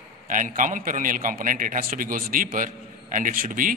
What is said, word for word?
and common peroneal component, it has to be goes deeper and it should be